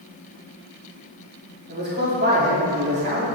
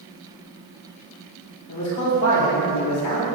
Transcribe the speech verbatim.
It was close by. It was out.